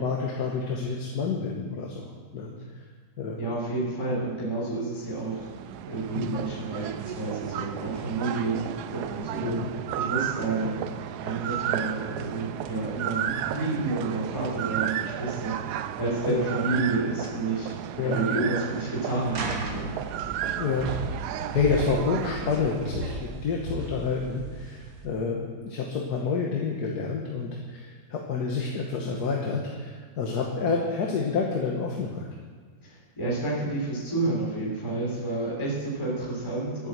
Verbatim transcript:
automatisch dadurch, dass ich jetzt Mann bin oder so. Ne? Äh, ja, auf jeden Fall. Und genauso ist es ja auch in Menschen beispielsweise so. Auch in Medien. Ich muss meine Mutter immer lieben oder Vater oder nicht wissen, weil es der Familie ist und nicht irgendwas für dich getan hat. Ja. Hey, das war hochspannend, sich mit dir zu unterhalten. Ich habe so ein paar neue Dinge gelernt und habe meine Sicht etwas erweitert. Also hab, herzlichen Dank für deine Offenheit. Ja, ich danke dir fürs Zuhören auf jeden Fall. Es war echt super interessant.